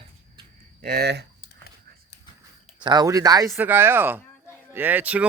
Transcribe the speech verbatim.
예. 자, 우리 나이스가요. 예, 지금